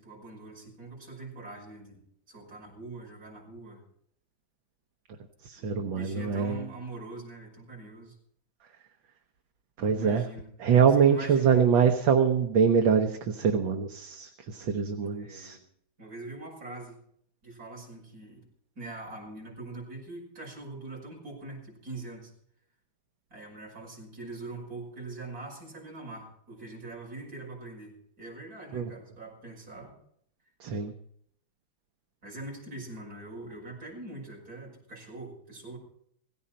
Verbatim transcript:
tipo, abandono, assim, como que a pessoa tem coragem, né, de soltar na rua, jogar na rua? Ser O bichinho é humano é. tão amoroso, né, velho, tão carinhoso. Pois é. Imagina. Você Realmente os imagina. animais são bem melhores que os seres humanos, que os seres humanos. Uma vez eu vi uma frase que fala assim que, né, a a menina pergunta por que que o cachorro dura tão pouco, né, tipo quinze anos. Aí a mulher fala assim que eles duram pouco porque eles já nascem sabendo amar, o que a gente leva a vida inteira pra aprender. E é verdade, né, Hum, cara? Se parar pra pensar. sim. Mas é muito triste, mano. Eu, eu me apego muito, até tipo cachorro, pessoa.